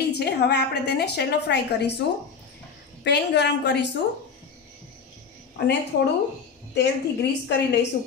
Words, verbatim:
છે। હવે આપણે તેને શેલો ફ્રાય કરીશું। પેન ગરમ કરીશું અને થોડું તેલથી ગ્રીસ કરી લઈશું।